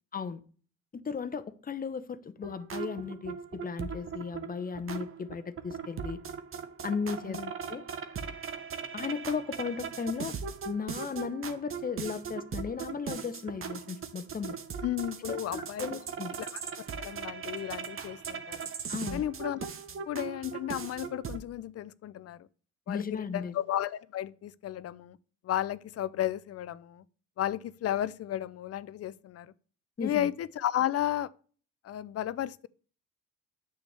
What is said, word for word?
అవును. ఇద్దరు అంటే ఒకళ్ళు ఎఫర్ట్స్ ఇప్పుడు అబ్బాయి అన్నిటికి ప్లాన్ చేసి, అబ్బాయి అన్నిటికి బయటకి తీసుకెళ్ళి, అన్నీ చేస్తే ఆయనకు కూడా ఒక పాయింట్ ఆఫ్ టైమ్‌లో నా నన్నెవరు చే లవ్ చేస్తున్నారు? నేను ఆమెని లవ్ చేస్తున్నా ఈ రిలేషన్‌షిప్ మొత్తము. హ్మ్. ఇప్పుడు అబ్బాయిలు ఫ్లవర్స్ పెట్టడం లాంటివి, ఇలాంటివి చేస్తుంటారు. కానీ ఆ! ఇప్పుడు ఇప్పుడు ఏంటంటే అమ్మాయిలు కూడా కొంచెం కొంచెం తెలుసుకుంటున్నారు. వాళ్ళకి నిజమే అండి. రిటర్న్‌లో వాళ్ళని బయటికి తీసుకెళ్లడము, వాళ్ళకి సర్‌ప్రైజెస్ ఇవ్వడము, వాళ్ళకి ఫ్లవర్స్ ఇవ్వడము ఇలాంటివి చేస్తున్నారు. ఇవి నిజమే. అయితే చాలా ఆహ్, బలపరుస్తుంది.